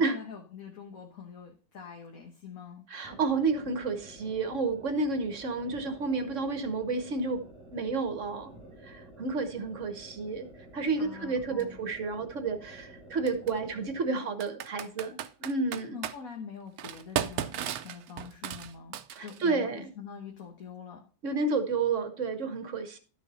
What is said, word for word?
那还有那个中国朋友在有联系吗？哦，那个很可惜，哦，我跟那个女生就是后面不知道为什么微信就没有了，很可惜很可惜。她是一个特别啊，特别朴实，然后特别特别乖，成绩特别好的孩子。嗯，那后来没有别的这种聊天的方式了吗？就有点对，相当于走丢了。有点走丢了，对，就很可惜。